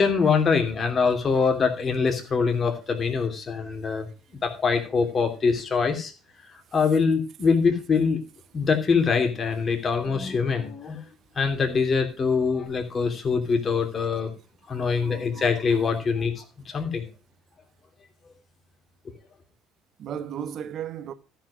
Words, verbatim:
Wandering and also that endless scrolling of the menus and uh, the quiet hope of this choice uh, will will be feel that feel right and it almost human and the desire to like go soothe without uh, knowing the exactly what you need something. But those second